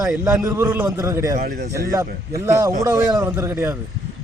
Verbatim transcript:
எல்லா நிருபர்களும் வந்துடுறது கிடையாது, எல்லா எல்லா ஊடகங்களும் வந்துடுறது கிடையாது.